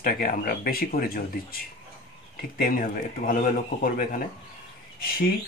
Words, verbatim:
এটাকে আমরা বেশি করে জোর দিচ্ছি। ঠিক তেমনি হবে, একটু ভালোভাবে লক্ষ্য করবে। এখানে শি